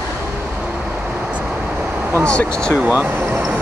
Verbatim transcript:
one six two one